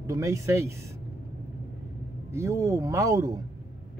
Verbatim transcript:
do mês seis. E o Mauro